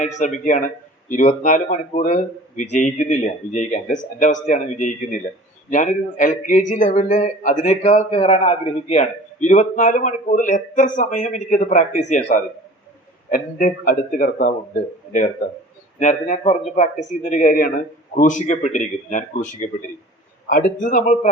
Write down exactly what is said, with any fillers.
ശ്രമിക്കുകയാണ്, ഇരുപത്തിനാല് മണിക്കൂർ വിജയിക്കുന്നില്ല വിജയിക്കാൻ എന്റെ എന്റെ അവസ്ഥയാണ് വിജയിക്കുന്നില്ല. ഞാനൊരു എൽ കെ ജി ലെവലില് അതിനേക്കാൾ കയറാൻ ആഗ്രഹിക്കുകയാണ്. ഇരുപത്തിനാല് മണിക്കൂറിൽ എത്ര സമയം എനിക്കത് പ്രാക്ടീസ് ചെയ്യാൻ സാധിക്കും? എന്റെ അടുത്ത് കർത്താവുണ്ട്. എന്റെ കർത്താവ് നേരത്തെ ഞാൻ പറഞ്ഞു പ്രാക്ടീസ് ചെയ്യുന്ന ഒരു കാര്യമാണ് ക്രൂശിക്കപ്പെട്ടിരിക്കുന്നത്. ഞാൻ ക്രൂശിക്കപ്പെട്ടിരിക്കുന്നു. അടുത്ത് നമ്മൾ